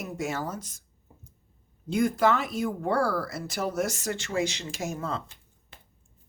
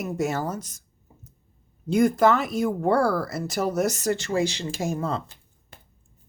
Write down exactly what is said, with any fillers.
balance. You thought you were until this situation came up.